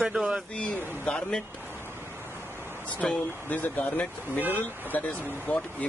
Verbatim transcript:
was the garnet stone. Yeah. There is a garnet mineral that is what